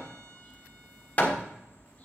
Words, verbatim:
(no speech)